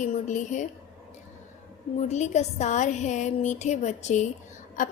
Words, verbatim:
मुरली है। मुरली का सार है मीठे बच्चे